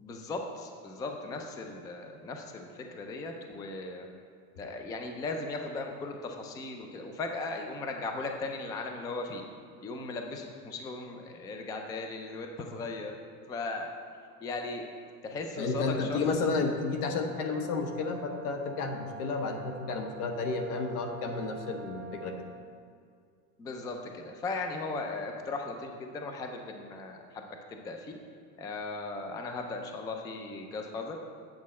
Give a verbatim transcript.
بالضبط، بالضبط نفس ال نفس الفكرة ديّة و ده يعني لازم ياخد بقى بكل التفاصيل وكده، وفجأة يقوم مرجّعه لك تاني للعالم اللي هو فيه، يقوم ملبّسه في مصيبة ويقوم ارجع تاني وأنت صغير، ف يعني تحس يعني أنت قصادك أنت بتيجي شخص مثلًا جيت عشان تحل مثلًا مشكلة، فأنت ترجع للمشكلة وبعد كده ترجع لمشكلة تانية فاهم، اللي هو تكمّل نفس الفكرة كده. بالضبط كده، فيعني هو اقتراح لطيف جدًا وحابب إن حابك تبدأ فيه، آآ أنا هابدأ إن شاء الله في Godfather.